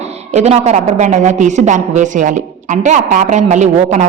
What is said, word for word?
ఏదైనా ఒక rubber band అనేది తీసి దానికి వేసేయాలి. అంటే ఆ పేపర్ అనేది మళ్ళీ ఓపెన్